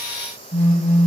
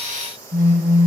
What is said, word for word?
(no speech)